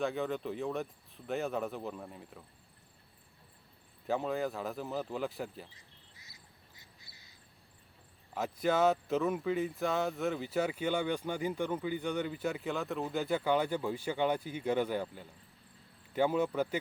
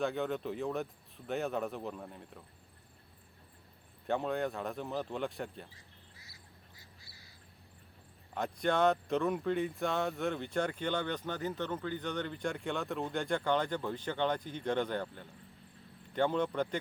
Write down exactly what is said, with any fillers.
जागेवर येतो एवढं सुद्धा या झाडाचं वर्णन आहे मित्र. त्यामुळे या झाडाचं महत्त्व लक्षात घ्या. आजच्या तरुण पिढीचा जर विचार केला, व्यसनाधीन तरुण पिढीचा जर विचार केला तर उद्याच्या काळाच्या भविष्य काळाची ही गरज आहे आपल्याला. त्यामुळं प्रत्येक